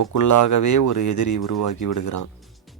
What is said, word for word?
நமக்குள்ளாகவே ஒரு எதிரி உருவாக்கி விடுகிறான்.